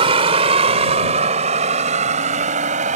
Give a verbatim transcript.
(no speech)